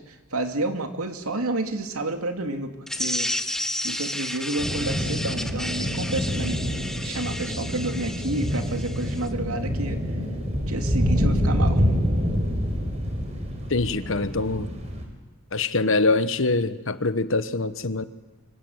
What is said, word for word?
fazer alguma coisa só realmente de sábado para domingo, porque os outros dias eu vou acordar cedão, então não compensa, né? Chamar o pessoal pra dormir aqui, pra fazer coisa de madrugada, que dia seguinte eu vou ficar mal. Entendi, cara. Então, acho que é melhor a gente aproveitar esse final de semana